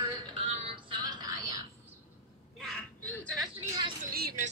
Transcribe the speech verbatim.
Um, so, uh, yes. Yeah. Destiny has to leave, Miss